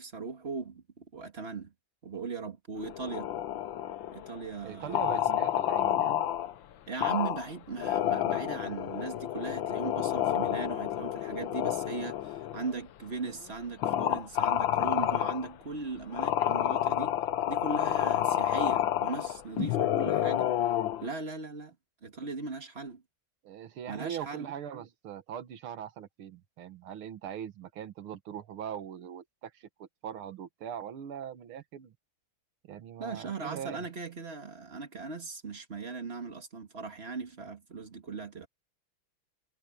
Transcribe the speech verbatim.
نفسي اروحه واتمنى وبقول يا رب. وايطاليا، ايطاليا ايطاليا بس هي في العين يعني. يا عم بعيد، ما ما بعيدة عن الناس دي كلها، هتلاقيهم اصلا في ميلانو، هتلاقيهم في الحاجات دي، بس هي عندك فينيس، عندك فلورنس، عندك روما، عندك كل المناطق المناطق دي دي كلها سياحية وناس نظيفة وكل حاجة. لا لا لا لا، ايطاليا دي ملهاش حل، آه، سياحية ملهاش وكل حل. حاجة، بس تقضي شهر عسلك فين؟ فاهم؟ هل انت عايز مكان تفضل تروحه بقى و- وتستكشف وتفرهد وبتاع، ولا من الآخر يعني لا ما شهر كده عسل، انا يعني؟ كده كده انا كأنس مش ميال ان اعمل اصلا فرح يعني، فالفلوس دي كلها تبقى